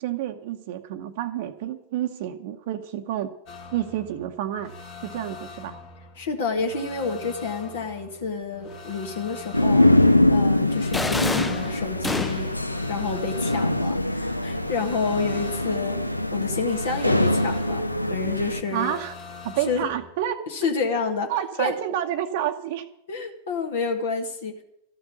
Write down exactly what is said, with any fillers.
针对一些可能发生的危危险，你会提供一些解决方案，是这样子是吧？是的，也是因为我之前在一次旅行的时候，呃，就是手机然后被抢了，然后有一次我的行李箱也被抢了，反正就是啊，好悲惨，是这样的。抱歉听到这个消息。嗯，没有关系。